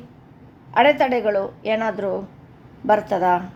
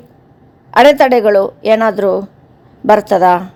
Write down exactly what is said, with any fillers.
ಅಡೆತಡೆಗಳು ಏನಾದರೂ ಬರ್ತದಾ?